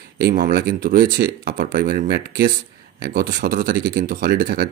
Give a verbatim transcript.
এই মামলা কিন্তু রয়েছে। আপার প্রাইমারি ম্যাট কেস গত সতেরো তারিখে কিন্তু হলিডে থাকার